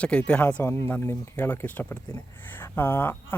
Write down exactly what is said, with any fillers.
ಇತಿಹಾಸವನ್ನು ನಾನು ನಿಮ್ಗೆ ಹೇಳೋಕ್ಕೆ ಇಷ್ಟಪಡ್ತೀನಿ.